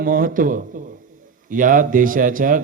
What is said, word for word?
महत्व या देशाच्या